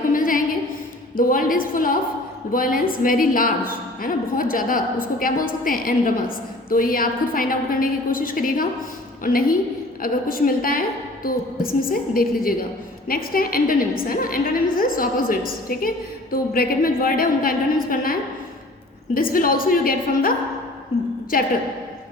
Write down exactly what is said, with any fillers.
मिल जाएंगे। The world is full of violence very large, है ना, बहुत ज़्यादा, उसको क्या बोल सकते हैं, एनरमस। तो ये आप खुद फाइंड आउट करने की कोशिश करिएगा, और नहीं अगर कुछ मिलता है तो इसमें से देख लीजिएगा। नेक्स्ट है एंटोनिम्स, है ना, एंटोनिम्स इज ऑपोजिट्स, ठीक है, तो ब्रैकेट में वर्ड है उनका एंटोनिम्स पढ़ना है। This will also you get from the chapter.